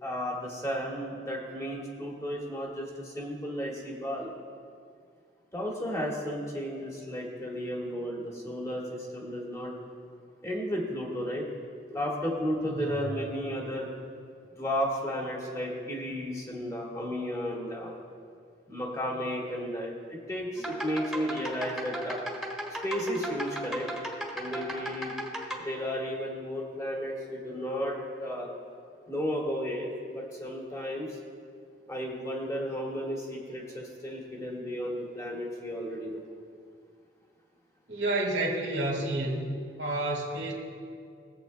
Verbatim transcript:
Uh, the sun, that means Pluto is not just a simple icy ball. It also has some changes like the real world. The solar system does not end with Pluto, right? After Pluto, there are many other dwarf planets like Eris and uh, Haumea and uh, Makame, and uh, it takes it makes me realize that uh, space is huge, correct? And maybe there are even more planets we do not uh, know about it. But sometimes I wonder how many secrets are still hidden beyond the planets we already know. Yeah, exactly, Yasin. Uh, space